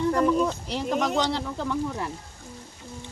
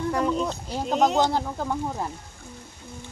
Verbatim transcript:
Yang kebaguangan o kamanghuran.